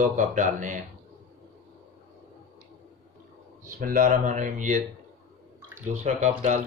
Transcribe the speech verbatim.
दो कप डालने हैं। बिस्मिल्लाहिर्रहमानिर्रहीम। ये दूसरा कप डाल